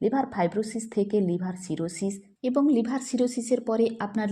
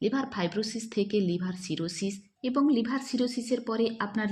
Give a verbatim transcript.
liver fibrosis থেকে liver cirrhosis এবং liver সিরোসিসের পরে আপনার